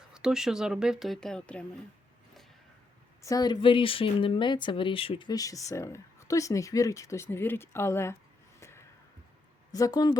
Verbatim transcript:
Хто що заробив, той те отримає. Це вирішуємо не ми, це вирішують вищі сили. Хтось в них вірить, хтось не вірить, але закон